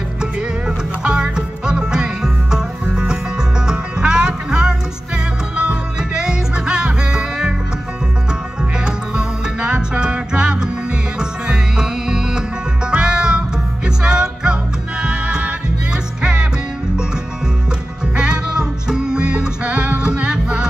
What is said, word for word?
Here with the heart full of pain. I can hardly stand the lonely days without her, and the lonely nights are driving me insane. Well, it's a cold night in this cabin, and a lonesome wind is howling at my